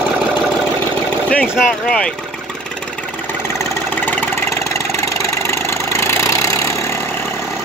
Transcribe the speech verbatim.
Thing's not right.